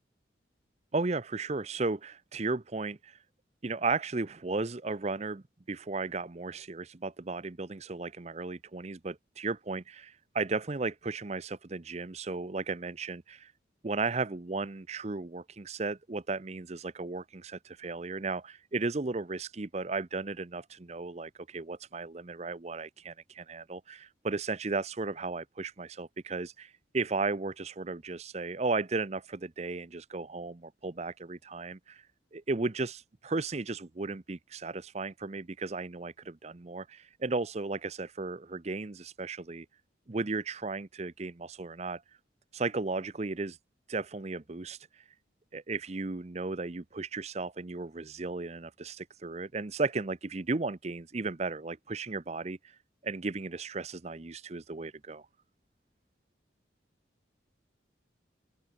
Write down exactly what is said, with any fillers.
Oh yeah, for sure. So to your point, you know, I actually was a runner before I got more serious about the bodybuilding. So like in my early twenties, but to your point, I definitely like pushing myself in the gym. So like I mentioned, when I have one true working set, what that means is like a working set to failure. Now, it is a little risky, but I've done it enough to know like, okay, what's my limit, right? What I can and can't handle. But essentially, that's sort of how I push myself because if I were to sort of just say, oh, I did enough for the day and just go home or pull back every time, i- it would just personally, it just wouldn't be satisfying for me because I know I could have done more. And also, like I said, for her gains, especially whether you're trying to gain muscle or not, psychologically, it is definitely a boost if you know that you pushed yourself and you were resilient enough to stick through it. And second, like if you do want gains, even better, like pushing your body and giving it a stress is not used to is the way to go.